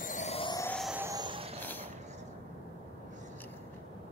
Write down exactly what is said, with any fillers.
(no speech)